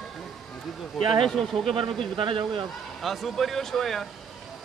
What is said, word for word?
क्या है show show के बारे में कुछ बताना चाहोगे आप? हाँ सुपर हीरो शो है यार।